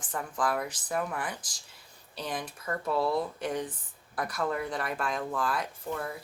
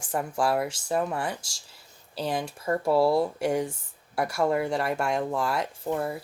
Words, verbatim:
sunflowers so much, and purple is a color that I buy a lot for